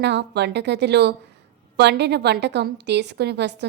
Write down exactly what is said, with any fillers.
నా వంటగదిలో వండిన వంటకం తీసుకుని వస్తుంది.